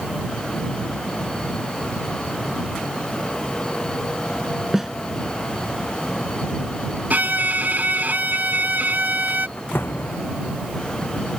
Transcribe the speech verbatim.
(no speech)